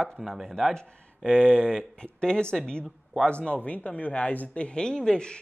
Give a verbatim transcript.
na verdade, é, ter recebido quase noventa mil reais e ter reinvestido